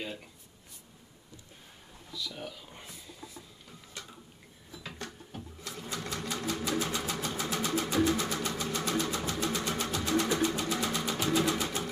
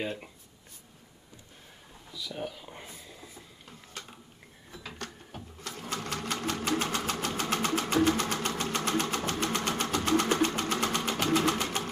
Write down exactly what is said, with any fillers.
yet. So